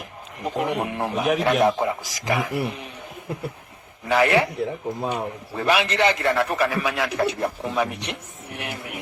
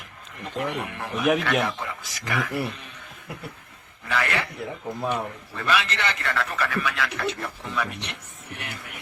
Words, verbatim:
mukulu nnumba akola ku sikaani naye we bangiraagira natuuka ne mmanya nti kati byakuuma biki